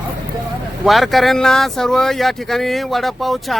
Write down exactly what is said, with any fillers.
वारकऱ्यांना सर्व या ठिकाणी वडापाव चहा